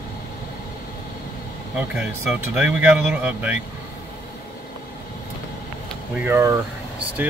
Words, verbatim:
Okay, so today we got a little update. We are still